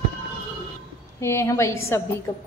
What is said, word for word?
ये हैं भाई सभी कप